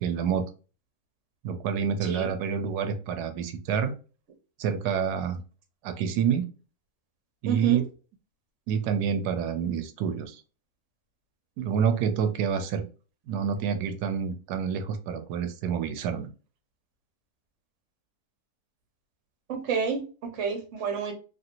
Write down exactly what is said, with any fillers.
en la moto, lo cual ahí me traslada a varios lugares para visitar, cerca a Kissimmee, y, uh-huh. y también para mis estudios. Lo bueno que todo quedaba cerca, no, no tenía que ir tan, tan lejos para poder este, movilizarme. Ok, ok, bueno, muy